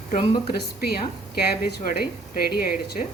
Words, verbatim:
ரொம்ப கிறிஸ்பியாக கேபேஜ் வடை ரெடி ஆயிடுச்சு.